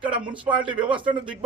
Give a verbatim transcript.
ఇక్కడ మున్సిపాలిటీ వ్యవస్థను దిగ్భ